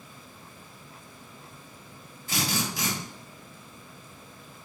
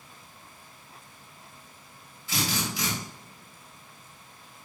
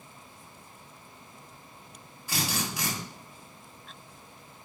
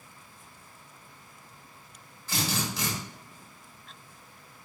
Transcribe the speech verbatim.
(no speech)